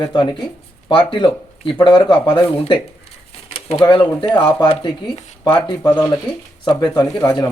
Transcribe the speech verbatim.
ప్రభుత్వానికి పార్టీలో ఇప్పటివరకు ఆ పదవి ఉంటే ఒకవేళ ఉంటే ఆ పార్టీకి పార్టీ పదవులకి సభ్యత్వానికి రాజీనామా